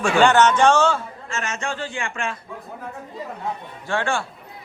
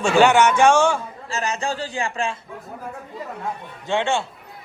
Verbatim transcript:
બધા રાજાઓ આ રાજાઓ જો છે આપણા જોડો